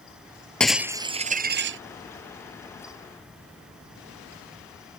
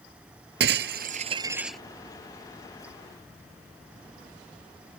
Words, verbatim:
(no speech)